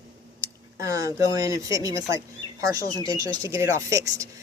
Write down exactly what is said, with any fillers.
uh, go in and fit me with like partials and dentures to get it all fixed.